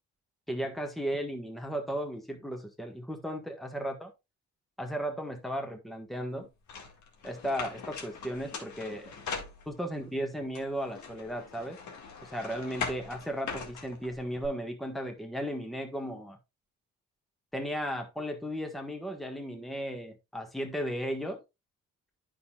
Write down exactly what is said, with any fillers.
que ya casi he eliminado a todo mi círculo social. Y justo antes, hace rato, hace rato me estaba replanteando esta, estas cuestiones porque justo sentí ese miedo a la soledad, ¿sabes? O sea, realmente hace rato sí sentí ese miedo, me di cuenta de que ya eliminé como, tenía, ponle tú diez amigos, ya eliminé a siete de ellos